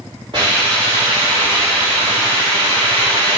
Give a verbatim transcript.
(no speech)